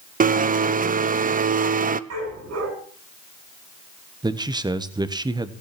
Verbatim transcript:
Then she says that if she had